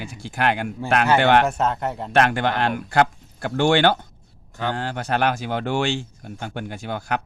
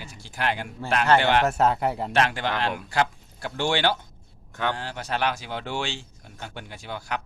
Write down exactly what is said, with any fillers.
จะคล้ายกันต่างแต่ว่าภาษาคล้ายกันต่างแต่ว่าอ่านครับกับโดยเนาะครับภาษาลาวสิเว้าโดยส่วนทางเพิ่นก็สิเว้าครับ